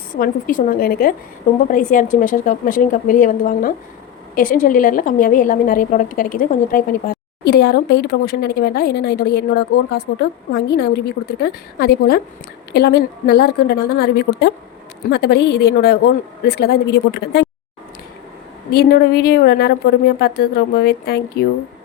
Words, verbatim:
One fifty சொன்னாங்க. எனக்கு ரொம்ப ப்ரைஸியாக இருந்துச்சு மெஷர் கப் மெஷரிங் கப் வெளியே வந்து வாங்கினா. எசென்ஷியல் டீலரில் கம்மியாகவே எல்லாமே நிறைய ப்ராடக்ட் கிடைக்கிது. கொஞ்சம் ட்ரை பண்ணி பாருங்கள். இதை யாரும் பெய்டு ப்ரொமோஷன் நினைக்க வேண்டாம். ஏன்னா நான் என்னோட என்னோட ஓன் காசு போட்டு வாங்கி நான் ரிவ்யூ கொடுத்துருக்கேன். அதே போல் எல்லாமே நல்லா இருக்குன்றனால தான் நான் ரிவ்யூ கொடுத்தேன். மற்றபடி இது என்னோட ஓன் ரிஸ்கில் தான் இந்த வீடியோ போட்டிருக்கேன். தேங்க் என்னோடய வீடியோவோட நேரம் பொறுமையாக பார்த்ததுக்கு ரொம்பவே தேங்க்யூ.